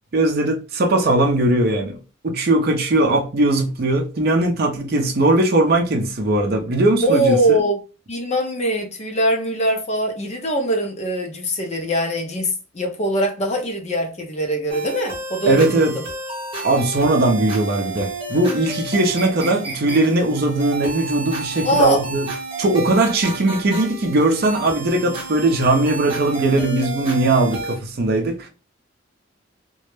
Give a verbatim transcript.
Gözleri sapasağlam görüyor yani. Uçuyor, kaçıyor, atlıyor, zıplıyor. Dünyanın en tatlı kedisi. Norveç orman kedisi bu arada. Biliyor musun o cinsi? Oo, bilmem mi, tüyler müyler falan. İri de onların e, cüsseleri, yani cins yapı olarak daha iri diğer kedilere göre, değil mi? O da Evet evet. Abi sonradan büyüyorlar bir de. Bu ilk iki yaşına kadar tüyleri ne uzadığı ne vücudu bir şekilde aa, aldı. Çok o kadar çirkin bir kediydi ki görsen abi direkt atıp böyle camiye bırakalım gelelim biz bunu niye aldık kafasındaydık.